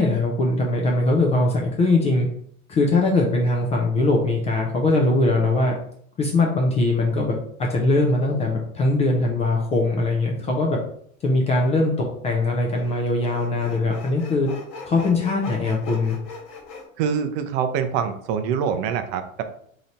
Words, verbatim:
แล้วคุณทำไมทำไมเขาเกิดความสงสัยคือจริงๆคือถ้าถ้าเกิดเป็นทางฝั่งยุโรปอเมริกาเขาก็จะรู้อยู่แล้วนะว่าคริสต์มาสบางทีมันก็แบบอาจจะเริ่มมาตั้งแต่แบบทั้งเดือนธันวาคมอะไรเงี้ยเขาก็แบบจะมีการเริ่มตกแต่งอะไรกันมายาวๆนานอยู่แล้วอันนี้คือเขาเป็นชาติไหนอะคุณคือคือเขาเป็นฝั่งโซนยุโรปนั่นแหละครับแต่